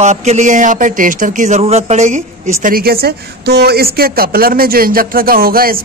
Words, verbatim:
आपके लिए यहाँ पे टेस्टर की जरूरत पड़ेगी इस तरीके से। तो इसके कपलर में जो इंजेक्टर का होगा इस